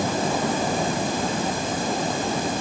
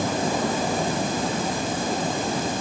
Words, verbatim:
(no speech)